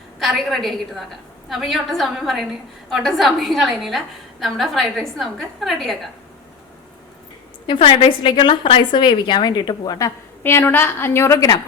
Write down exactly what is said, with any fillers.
കറിയൊക്കെ റെഡി ആക്കിയിട്ട് നോക്കാം. അപ്പോൾ ഈ ഒട്ടും സമയം പറയണേ ഒട്ടും സമയം കളയുന്നില്ല, നമ്മുടെ ഫ്രൈഡ് റൈസ് നമുക്ക് റെഡിയാക്കാം. ഈ ഫ്രൈഡ് റൈസിലേക്കുള്ള റൈസ് വേവിക്കാൻ വേണ്ടിയിട്ട് പോവാം കേട്ടോ. അപ്പോൾ ഞാനിവിടെ അഞ്ഞൂറ് ഗ്രാം